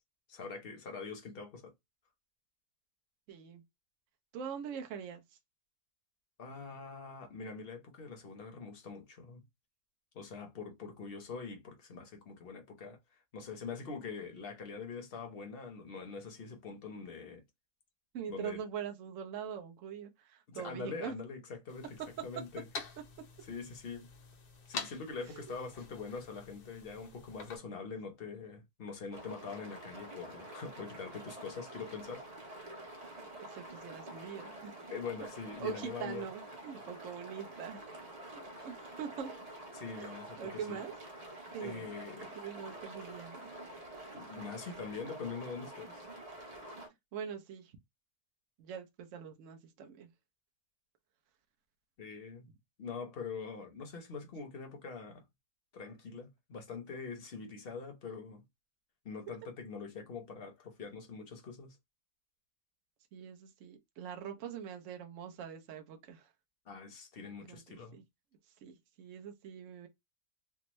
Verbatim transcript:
Sabrá que, sabrá Dios quién te va a pasar. Sí. ¿Tú a dónde viajarías? Ah, mira, a mí la época de la Segunda Guerra me gusta mucho. O sea, por, por curioso y porque se me hace como que buena época. No sé, se me hace como que la calidad de vida estaba buena. No, no, no es así ese punto donde, Mientras no donde, fueras un soldado o un judío, todo bien, ándale, ¿no? ándale, exactamente, exactamente. Sí, sí, sí. Sí, siento que la época estaba bastante buena, o sea, la gente ya era un poco más razonable, no te, no sé, no te mataban en la calle por, por quitarte tus cosas, quiero pensar. Excepto si eras judío, Eh, bueno, sí, y o en gitano, Alemania, o comunista. sí, vamos a ¿O qué más? sí. ¿Qué, qué Eh, tienes más cotidiano? nazi también, dependiendo de dónde estés. Bueno, sí, ya después a los nazis también. Eh, no, pero no sé, se me hace como que una época tranquila, bastante civilizada, pero no tanta tecnología como para atrofiarnos en muchas cosas. Sí, eso sí. La ropa se me hace hermosa de esa época. Ah, es- tienen mucho Creo que estilo. sí. Sí, sí, eso sí.